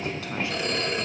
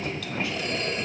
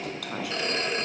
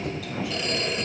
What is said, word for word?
(no speech)